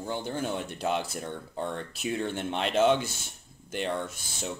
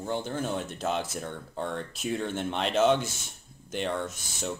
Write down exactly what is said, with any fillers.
Well, there are no other dogs that are, are cuter than my dogs. They are so